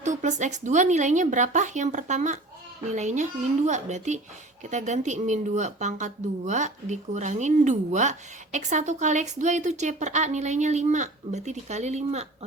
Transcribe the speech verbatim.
satu plus X dua nilainya berapa? Yang pertama nilainya min dua, berarti kita ganti min dua pangkat dua dikurangin dua, X satu kali X dua itu C per A nilainya lima, berarti dikali lima.